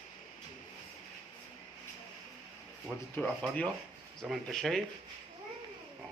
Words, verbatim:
وادي الطرقة فاضية زي ما انت شايف.